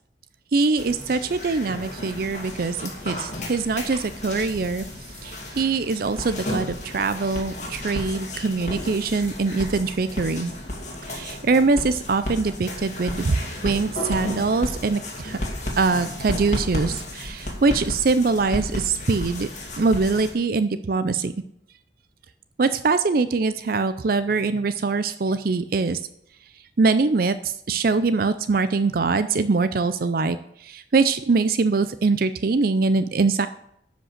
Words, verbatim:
He is such a dynamic figure because it's, he's not just a courier, he is also the god of travel, trade, communication, and even trickery. Hermes is often depicted with winged sandals and uh, caduceus, which symbolize speed, mobility, and diplomacy. What's fascinating is how clever and resourceful he is. Many myths show him outsmarting gods and mortals alike, which makes him both entertaining and insi-